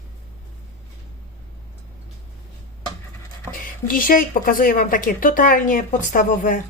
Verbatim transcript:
Dzisiaj pokazuję Wam takie totalnie podstawowe